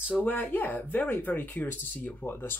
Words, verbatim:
So uh, yeah, very, very curious to see what this